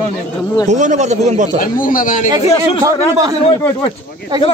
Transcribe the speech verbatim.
भुवन पर्छ भुवन पर्छ